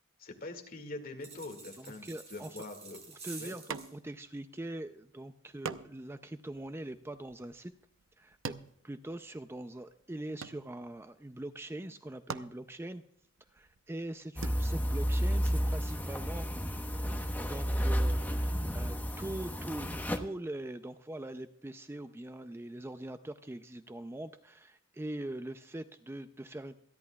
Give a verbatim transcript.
C'est pas est-ce qu'il y a des méthodes afin donc, de enfin, voir... Euh, pour te ouais. dire, donc, pour t'expliquer, donc euh, la crypto-monnaie, elle n'est pas dans un site, mais plutôt sur dans un, il est sur un, une blockchain, ce qu'on appelle une blockchain. Et c'est une, cette blockchain, c'est principalement donc, euh, euh, tout, tout, tout les, donc voilà, les P C ou bien les, les ordinateurs qui existent dans le monde. Et euh, le fait de, de faire une